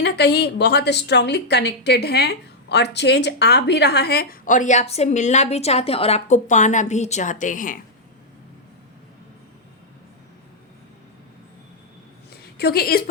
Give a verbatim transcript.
ना कहीं बहुत स्ट्रांगली कनेक्टेड हैं और चेंज आ भी रहा है और ये आपसे मिलना भी चाहते हैं और आपको पाना भी चाहते हैं, क्योंकि इस